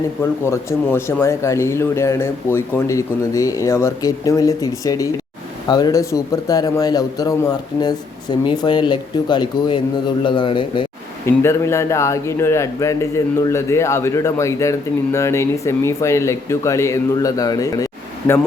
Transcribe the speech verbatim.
ഇപ്പോൾ കുറച്ച് മോശമായ കളിയിലൂടെയാണ് പോയിക്കൊണ്ടിരിക്കുന്നത്. അവർക്ക് ഏറ്റവും വലിയ തിരിച്ചടി അവരുടെ സൂപ്പർ താരമായ Lautaro Martinez semi final leg to കളിക്കുക എന്നതുള്ളതാണ്. ഇന്റർ മിലാൻ്റെ ആകെ ഒരു അഡ്വാൻറ്റേജ് എന്നുള്ളത് അവരുടെ മൈതാനത്തിൽ നിന്നാണ് ഇനി സെമി ഫൈനൽ ലെഗ് ടു കളി എന്നുള്ളതാണ്.